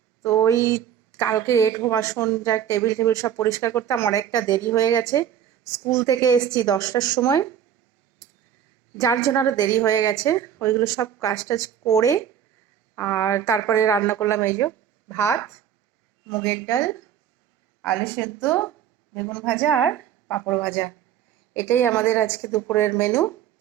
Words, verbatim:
তো ওই কালকে এঁঠো বাসন যা টেবিল টেবিল সব পরিষ্কার করতে আমার অনেকটা দেরি হয়ে গেছে। স্কুল থেকে এসেছি দশটার সময়, যার জন্য আরও দেরি হয়ে গেছে। ওইগুলো সব কাজ টাজ করে আর তারপরে রান্না করলাম এই যে ভাত, মুগের ডাল, আলু সেদ্ধ, বেগুন ভাজা আর পাঁপড় ভাজা। এটাই আমাদের আজকে দুপুরের মেনু।